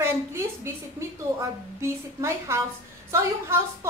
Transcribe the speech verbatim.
friend, please visit me too or visit my house. So yung house po